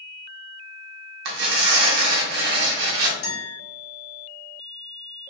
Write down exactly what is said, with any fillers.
(no speech)